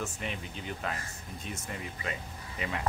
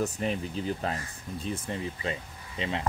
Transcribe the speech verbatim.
In Jesus' name we give you thanks. In Jesus' name we pray. Amen.